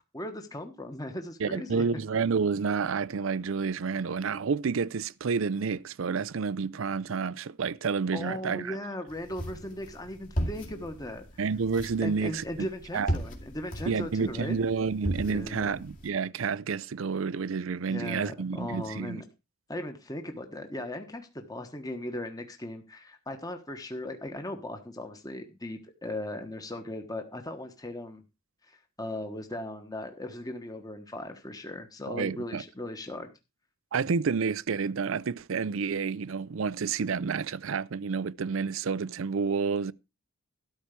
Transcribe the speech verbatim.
where did this come from, man? This is yeah, crazy. Julius Randle is not acting like Julius Randle, and I hope they get to play the Knicks, bro. That's gonna be prime time, like television, oh, right there. Yeah, Randle versus the Knicks. I didn't even think about that. Randle versus the and, Knicks, and, and DiVincenzo, and DiVincenzo yeah, too, DiVincenzo, right? and, and then Cat, yeah, Cat gets to go with, with his revenge. Yeah. That's gonna be oh, good man. I didn't even think about that. Yeah, I didn't catch the Boston game either, and Knicks game. I thought for sure, like I, I know Boston's obviously deep uh, and they're so good, but I thought once Tatum uh, was down that it was going to be over in five for sure. So right. I was really, yeah. really shocked. I think the Knicks get it done. I think the N B A, you know, wants to see that matchup happen, you know, with the Minnesota Timberwolves.